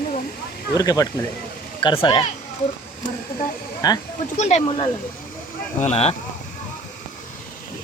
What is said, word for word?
ఊరికే పట్టుకునేది కరసదా పుచ్చుకుంటాయి ముళ్ళలో అవునా